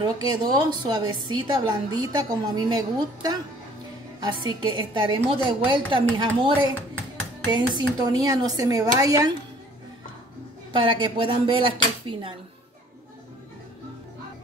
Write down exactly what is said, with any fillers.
Quedó suavecita, blandita, como a mí me gusta. Así que estaremos de vuelta, mis amores. Estén en sintonía, no se me vayan, para que puedan ver hasta el final.